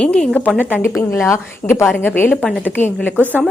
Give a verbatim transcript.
எங்க எங்க பொண்ணை தண்டிப்பீங்களா? இங்க பாருங்க, வேலை பண்ணதுக்கு எங்களுக்கு சம